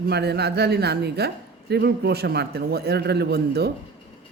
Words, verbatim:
ಮಾಡಿದ್ದೇನೆ ಅದರಲ್ಲಿ ನಾನೀಗ ಟ್ರಿಬಲ್ ಕ್ರೋಶ ಮಾಡ್ತೇನೆ. ಎರಡರಲ್ಲಿ ಒಂದು,